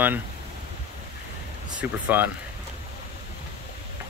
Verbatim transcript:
Fun, super fun.